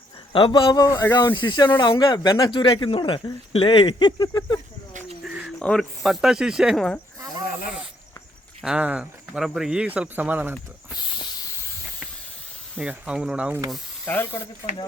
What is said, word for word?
ಹಬ್ಬ ಹಬ್ಬ ಈಗ ಅವ್ನ ಶಿಷ್ಯ ನೋಡ ಅವಂಗ ಬೆನ್ನಾಗ ಚೂರಿ ಹಾಕಿದ್ ನೋಡ ಲೇ ಅವ್ರ ಪಟ್ಟ ಶಿಷ್ಯ ಇವ. ಹಾಂ ಬರೋಬ್ಬರಿ ಈಗ ಸ್ವಲ್ಪ ಸಮಾಧಾನ ಆಯ್ತು. ಈಗ ಅವಂಗ ನೋಡು ಅವಂಗ ನೋಡು